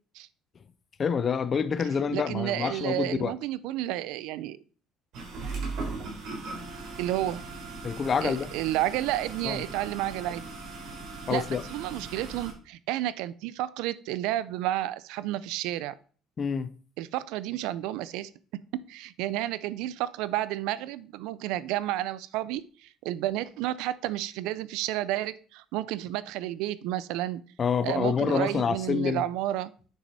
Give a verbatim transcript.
ايوه، ما ده بقول لك ده كان زمان بقى، لكن ما ما عادش موجود ال- دلوقتي. ممكن يكون ال- يعني اللي هو ركوب العجل ده. العجل، لا ابني اه. اتعلم عجل عادي. اه لا بس لا. بس هما مشكلتهم، احنا كان في فقرة اللعب مع اصحابنا في الشارع، امم. الفقرة دي مش عندهم اساسا. يعني انا كان دي الفقرة بعد المغرب ممكن اتجمع انا واصحابي البنات، نقعد حتى مش في لازم في الشارع دايركت، ممكن في مدخل البيت مثلا، اه، ب- آه، او ممكن بره مثلا قريب على من السلم. العمارة.